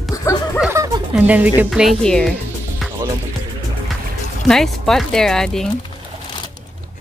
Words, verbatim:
And then we can play here. Nice spot there, Ading.